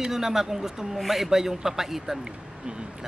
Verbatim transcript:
Sino naman kung gusto mo maiba yung papaitan mo? Mm-hmm.